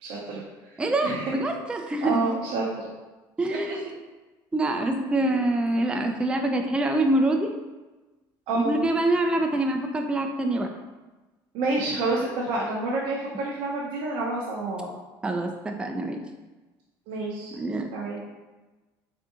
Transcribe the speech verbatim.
شاطرة. إيه ده بجد شاطرة. اه شاطرة. لا بس آه، لا بس اللعبة كانت حلوة قوي المرة دي. المرة اه الجاية بقى نلعب لعبة تانية بقى، نفكر في لعبة تانية بقى. ماشي خلاص اتفقنا، المرة الجاية فكري في لعبة جديدة نلعبها سوا مع بعض. خلاص اتفقنا ماشي. ماشي. تمام.